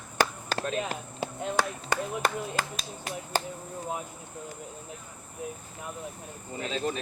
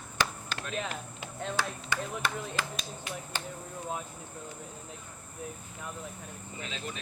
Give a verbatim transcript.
Buddy. Yeah, and like it looked really interesting, so like we, we were watching it for a little bit, and they, they now they're like kind of.